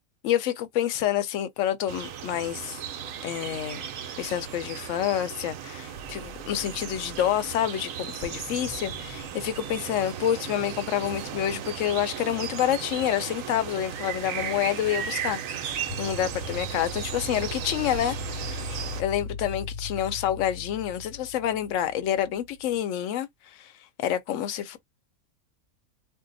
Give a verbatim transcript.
E eu fico pensando assim, quando eu tô mais é, pensando nas coisas de infância, fico no sentido de dó, sabe? De como foi difícil. Eu fico pensando, putz, minha mãe comprava muito miojo porque eu acho que era muito baratinho, era centavos. Eu lembro que ela me dava moeda e eu ia buscar num lugar perto da minha casa. Então, tipo assim, era o que tinha, né? Eu lembro também que tinha um salgadinho, não sei se você vai lembrar, ele era bem pequenininho, era como se